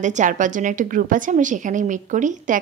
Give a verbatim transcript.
চার পাঁচ জন একটা গ্রুপ আছে, আমরা সেখানেই মিট করি। তো